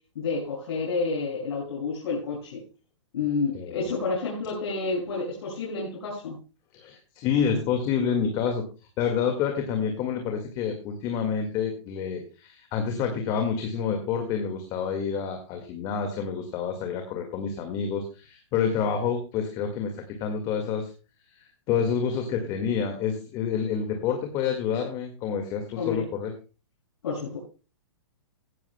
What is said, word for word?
de coger eh, el autobús o el coche. ¿Eso, por ejemplo, te puede, es posible en tu caso? Sí, es posible en mi caso. La verdad, doctora, que también como le parece que últimamente le... Antes practicaba muchísimo deporte y me gustaba ir a, al gimnasio, me gustaba salir a correr con mis amigos, pero el trabajo pues creo que me está quitando todas esas, todos esos gustos que tenía. Es, el, el deporte puede ayudarme, como decías tú, solo correr. Por supuesto.